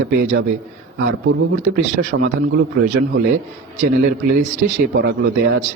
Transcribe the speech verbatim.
পেয়ে যাবে। আর পূর্ববর্তী পৃষ্ঠার সমাধানগুলো প্রয়োজন হলে চ্যানেলের প্লেলিস্টে সেই পড়াগুলো দেওয়া আছে।